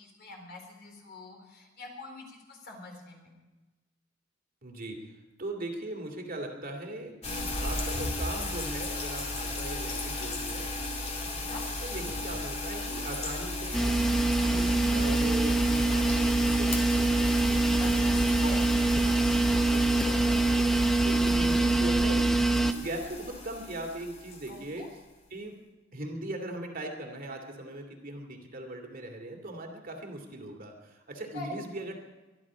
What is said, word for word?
में या मैसेजेस हो या कोई भी चीज़ को समझने में? जी, तो देखिए मुझे क्या लगता है कि आपका जो काम जो है अगर आप भाषा या लैंग्वेज जो भी है, आपको यही क्या बनता है कि आसानी से गैप को बहुत कम किया। आप एक चीज़ देखिए ओके। कि हिंदी अगर हमें टाइप करना है आज के समय में, क्योंकि हम डिजिटल वर्ल्ड में रह रहे हैं, तो हमारे लिए काफ़ी मुश्किल होगा। अच्छा, इंग्लिश भी राइट। अगर